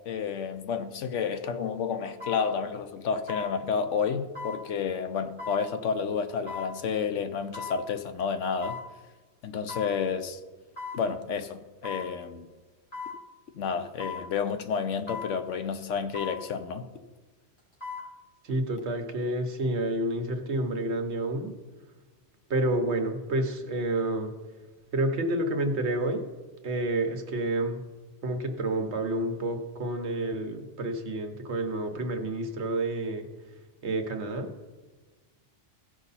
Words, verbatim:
Eh, bueno, sé que está como un poco mezclado también los resultados que tiene el mercado hoy, porque, bueno, todavía está toda la duda esta de los aranceles, no hay muchas certezas, no de nada. Entonces, bueno, eso. eh, nada, eh, veo mucho movimiento, pero por ahí no se sabe en qué dirección, ¿no? Sí, total que sí, hay una incertidumbre grande aún. Pero bueno, pues eh, creo que de lo que me enteré hoy eh, es que como que Trump habló un poco con el presidente, con el nuevo primer ministro de eh, Canadá.